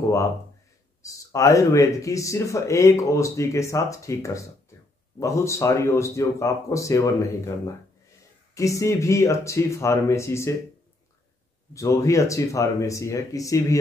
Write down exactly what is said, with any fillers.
को आप आयुर्वेद की सिर्फ एक औषधि के साथ ठीक कर सकते हो। बहुत सारी औषधियों का आपको सेवन नहीं करना है। किसी भी अच्छी फार्मेसी से, जो भी अच्छी फार्मेसी है, किसी भी